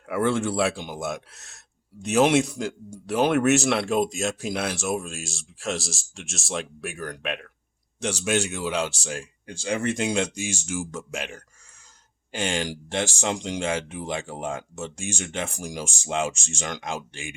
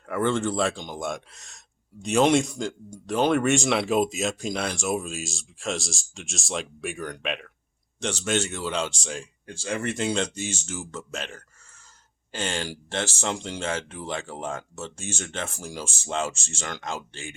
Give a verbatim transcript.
I really do like them a lot. The only th- the only reason I'd go with the F P nines over these is because it's, they're just like bigger and better. That's basically what I would say. It's everything that these do, but better. And that's something that I do like a lot. But these are definitely no slouch. These aren't outdated.